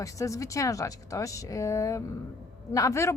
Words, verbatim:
Ktoś chce zwyciężać, ktoś... Yy, no a wy